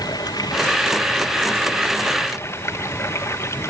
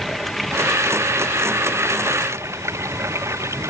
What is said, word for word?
(no speech)